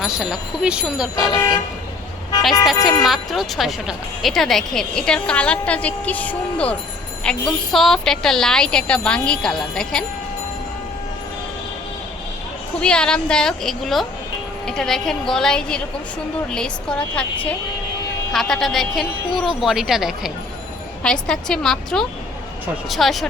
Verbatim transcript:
মাশাআল্লাহ খুবই সুন্দর কালার, কিন্তু প্রাইস থাকছে মাত্র ছয়শো টাকা। এটা দেখেন, এটার কালারটা যে কি সুন্দর, একদম সফট একটা লাইট একটা বাঙ্গি কালার, দেখেন খুবই আরামদায়ক এগুলো। এটা দেখেন গলায় যে এরকম সুন্দর লেস করা থাকছে, হাতাটা দেখেন, পুরো বডিটা দেখেন। প্রাইস থাকছে মাত্র ছয়শো